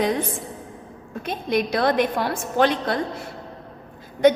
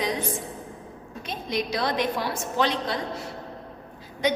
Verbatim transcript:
cells. Okay, later they forms follicle. The